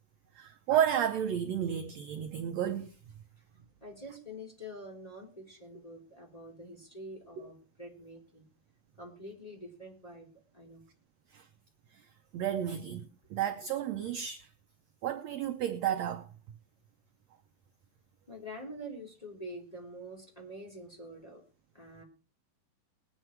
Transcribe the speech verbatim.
What have you reading lately? Anything good? I just finished a non-fiction book about the history of bread making. Completely different vibe, I know. Bread making. That's so niche. What made you pick that up? My grandmother used to bake the most amazing sourdough, and